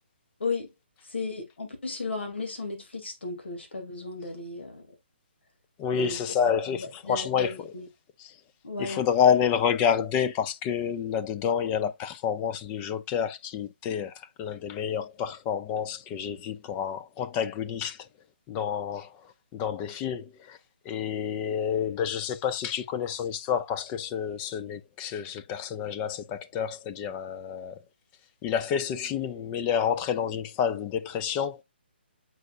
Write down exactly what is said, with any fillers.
Oui, c'est en plus ils l'ont ramené sur Netflix, donc euh, j'ai pas besoin d'aller euh, Oui, c'est au ça. Il faut- franchement, théâtre. il faut, Et il voilà. faudra aller le regarder parce que là-dedans, il y a la performance du Joker qui était euh, l'un des meilleures performances que j'ai vues pour un antagoniste dans, dans des films. Et ben, je sais pas si tu connais son histoire parce que ce, ce, mec- ce, ce personnage-là, cet acteur, c'est-à-dire, euh, il a fait ce film, mais il est rentré dans une phase de dépression.